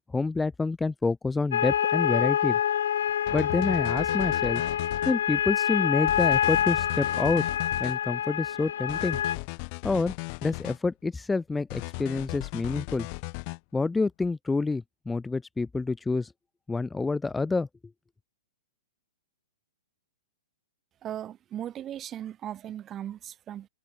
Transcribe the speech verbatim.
Home platforms can focus on depth and variety. But then I ask myself, will people still make the effort to step out when comfort is so tempting? Or does effort itself make experiences meaningful? What do you think truly motivates people to choose one over the other? Uh, motivation often comes from